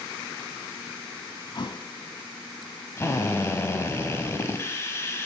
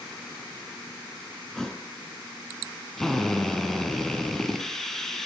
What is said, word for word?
(no speech)